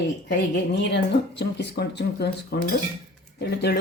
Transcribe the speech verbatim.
ಕೈಗೆ ನೀರನ್ನು ಚಿಮುಕಿಸ್ಕೊಂಡು ಚಿಮುಕಿಸ್ಕೊಂಡು ತೆಳು ತೆಳು